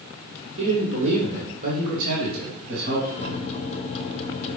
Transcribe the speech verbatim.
He didn't believe in it, but he pretended to. This helped him.